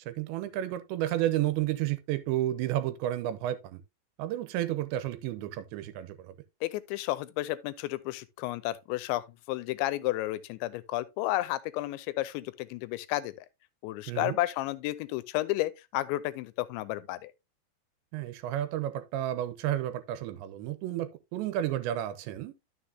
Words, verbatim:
আচ্ছা, কিন্তু অনেক কারিগর তো দেখা যায় যে নতুন কিছু শিখতে একটু দ্বিধাবোধ করেন বা ভয় পান। তাদের উৎসাহিত করতে আসলে কি উদ্যোগ সবচেয়ে বেশি কার্যকর হবে? এক্ষেত্রে সহজ ভাষায় আপনার ছোট প্রশিক্ষণ, তারপরে সফল যে কারিগররা রয়েছেন তাদের গল্প আর হাতে কলমে শেখার সুযোগটা কিন্তু বেশ কাজে দেয়। পুরস্কার হুম। বা সনদ দিয়েও কিন্তু উৎসাহ দিলে আগ্রহটা কিন্তু তখন আবার বাড়ে। হ্যাঁ, এই সহায়তার ব্যাপারটা বা উৎসাহের ব্যাপারটা আসলে ভালো। নতুন বা তরুণ কারিগর যারা আছেন